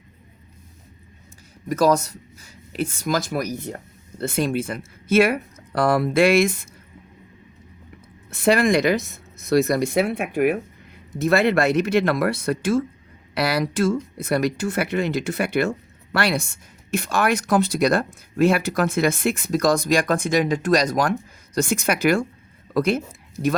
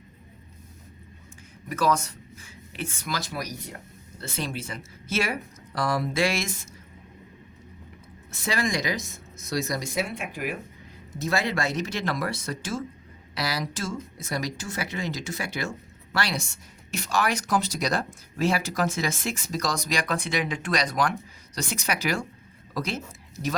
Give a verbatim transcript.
because it's much more easier. The same reason here, um, there is seven letters, so it's going to be seven factorial divided by repeated numbers, so two and two is going to be two factorial into two factorial minus, if r is comes together we have to consider six because we are considering the two as one, so six factorial, okay, divided